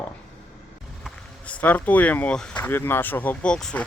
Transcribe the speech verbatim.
Стартуємо від нашого боксу.